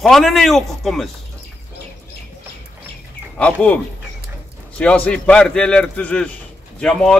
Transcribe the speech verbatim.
qonuniy huquqimiz. Ha bu siyosiy partiyalar tuzish, jamoat